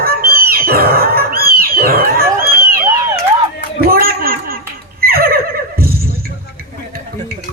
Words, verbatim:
घोड़ा का